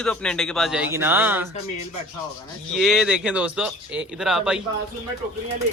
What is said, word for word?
तो अपने अंडे के पास जाएगी ना। इसका मेल बैठा होगा ना। ये देखें दोस्तों, इधर आप आई,